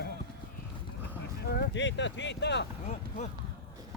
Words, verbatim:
뒤에 있다 뒤에 있다.